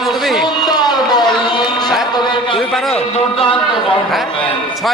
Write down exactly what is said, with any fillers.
তুমি তুমি পারো হ্যাঁ